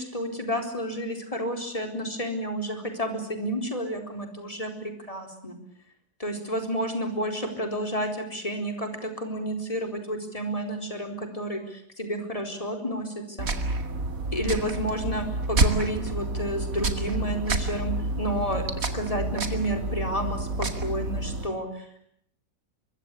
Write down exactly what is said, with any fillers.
что у тебя сложились хорошие отношения уже хотя бы с одним человеком, это уже прекрасно. То есть, возможно, больше продолжать общение, как-то коммуницировать вот с тем менеджером, который к тебе хорошо относится. Или, возможно, поговорить вот э, с другим менеджером, но сказать, например, прямо, спокойно, что